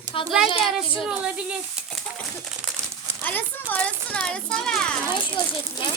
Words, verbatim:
Belki arasın olabilir. Arasın mı arasın arasana. Boş boş etme.